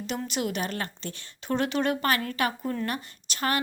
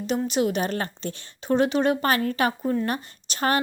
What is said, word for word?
एकदम चवदार लागते. थोडं थोडं पाणी टाकून ना छान